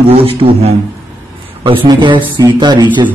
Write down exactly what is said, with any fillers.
goes to home, और इसमें क्या है, सीता रीचेज